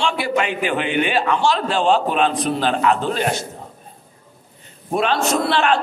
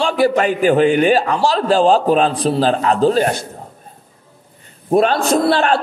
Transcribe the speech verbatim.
আমাকে পাইতে হইলে আমার দেওয়া কোরআন সুন্নাহর আদলে আসতে হবে। কোরআন সুন্নাহর